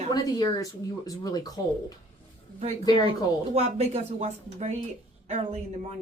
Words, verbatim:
One of the years you, it was really cold. Very cold. Very cold. Well, because it was very early in the morning.